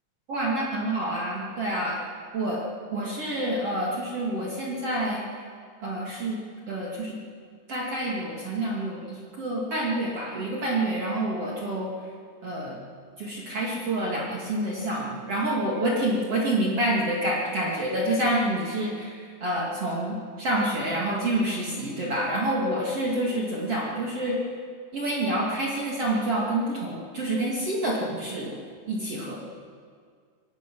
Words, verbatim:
哇，那很好啊，对啊，我我是呃，就是我现在呃是呃就是大概有想想有一个半月吧，有一个半月，然后我就呃就是开始做了两个新的项目，然后我我挺我挺明白你的感感觉的，就像是你是呃从上学然后进入实习，对吧？然后我是就是怎么讲，我就是因为你要开新的项目，就要跟不同就是跟新的同事一起合。